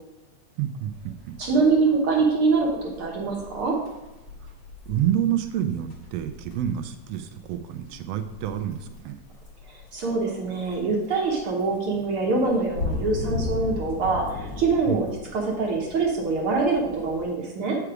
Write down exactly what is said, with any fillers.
うんうんうんうん。ちなみに他に気になることってありますか？運動の種類によって気分がすっきりする効果に違いってあるんですかね？そうですね。ゆったりしたウォーキングやヨガのような有酸素運動が気分うん。を落ち着かせたり、ストレスを和らげることが多いんですね。